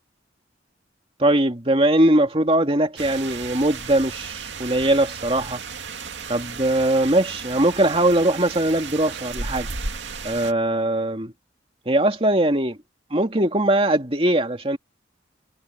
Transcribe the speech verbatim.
طيب بما إن المفروض أقعد هناك يعني مدة مش قليلة الصراحة. طب آه، ماشي، يعني ممكن أحاول أروح مثلا هناك دراسة ولا حاجة. آم، هي أصلا يعني ممكن يكون معايا قد إيه علشان